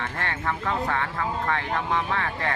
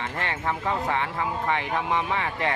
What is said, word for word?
อาหารแห้งทำข้าวสารทำไข่ทำมาม่าแจก